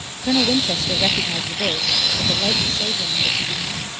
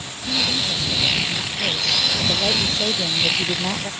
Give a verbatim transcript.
Colonel Winchester recognized the voice, but the light was so dim that he did not